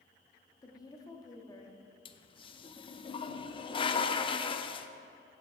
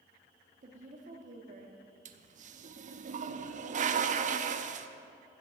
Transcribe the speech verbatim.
The beautiful bluebird.